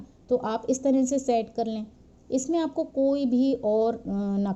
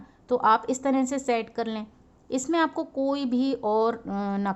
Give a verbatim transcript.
तो आप इस तरह से सेट कर लें। इसमें आपको कोई भी और ना